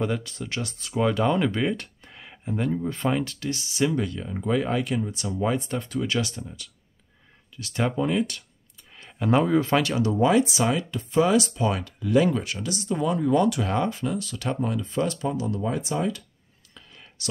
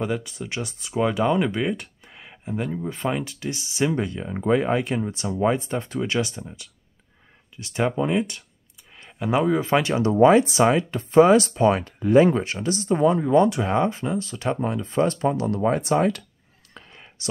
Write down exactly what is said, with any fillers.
For that, so just scroll down a bit, and then you will find this symbol here, a gray icon with some white stuff to adjust in it. Just tap on it. And now we will find here on the right side, the first point, language. And this is the one we want to have. No? So tap now on the first point on the right side.